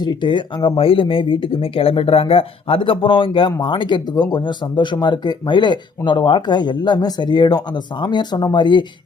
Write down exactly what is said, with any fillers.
சொல்லிட்டு அங்க மயிலுமே வீட்டுக்குமே கிளம்பிடுறாங்க. அதுக்கப்புறம் இங்க மாணிக்கத்துக்கும் கொஞ்சம் சந்தோஷமா இருக்கு. மயிலு, உன்னோட வாழ்க்கை எல்லாமே சரியாயிடும். அந்த சாமியார் சொன்ன மாதிரி